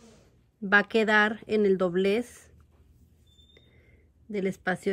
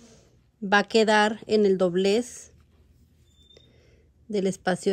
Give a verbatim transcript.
va a quedar en el doblez del espacio